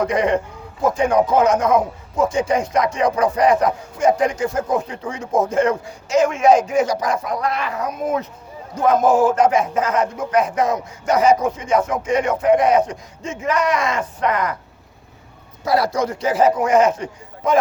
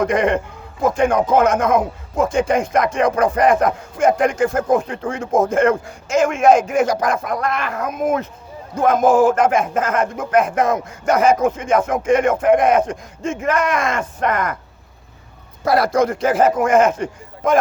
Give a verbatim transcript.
poder, porque não cola não, porque quem está aqui é o profeta, foi aquele que foi constituído por Deus. Eu e a igreja para falarmos do amor, da verdade, do perdão, da reconciliação que ele oferece, de graça para todos que ele reconhece.